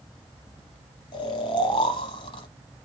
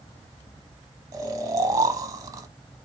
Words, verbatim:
(no speech)